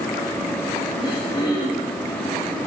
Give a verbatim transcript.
(no speech)